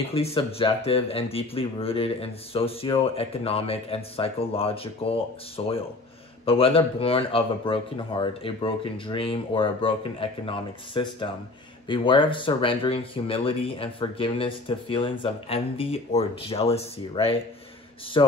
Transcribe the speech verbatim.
deeply subjective and deeply rooted in socioeconomic and psychological soil. But whether born of a broken heart, a broken dream, or a broken economic system, beware of surrendering humility and forgiveness to feelings of envy or jealousy, right? So